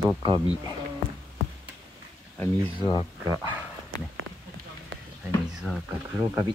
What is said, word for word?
ドカビ、水赤、ね、水赤、黒カビ、